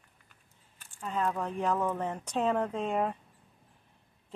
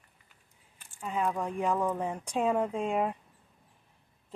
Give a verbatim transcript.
I have a yellow lantana there.